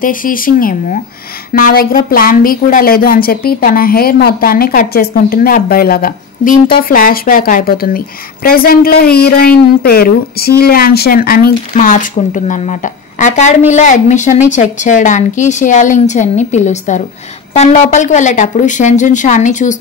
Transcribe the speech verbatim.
షీషింగ్ ఏమో నా దగ్గర ప్లాన్ బి కూడా లేదు అని చెప్పి తన హెయిర్ మొత్తాన్ని కట్ చేసుకుంటుంది అబ్బాయిలాగా. దీంతో ఫ్లాష్ బ్యాక్ అయిపోతుంది. ప్రెసెంట్ లో హీరోయిన్ పేరు షీ ల్యాంగ్షన్ అని మార్చుకుంటుంది అనమాట. అకాడమీలో అడ్మిషన్ ని చెక్ చేయడానికి షియా లింగ్ చెన్ ని పిలుస్తారు. తన లోపలికి వెళ్ళేటప్పుడు షెంజున్ షాన్ ని చూస్తూ